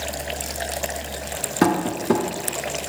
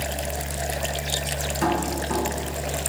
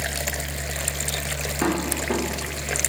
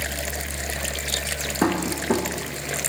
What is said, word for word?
(no speech)